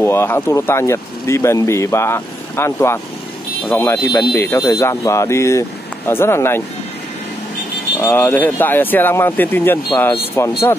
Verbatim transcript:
của hãng Toyota Nhật đi bền bỉ và an toàn. Dòng này thì bền bỉ theo thời gian và đi rất là lành. À, hiện tại xe đang mang tên tư nhân và còn rất